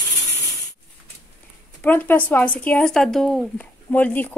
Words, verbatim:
Pronto, pessoal, esse aqui é o resultado do molho de